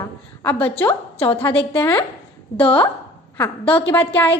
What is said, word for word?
अब बच्चों चौथा देखते हैं द। हाँ, द के बाद क्या आएगा?